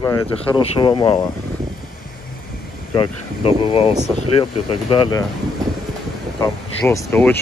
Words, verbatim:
Знаете, хорошего мало. Как добывался хлеб и так далее. Там жестко очень.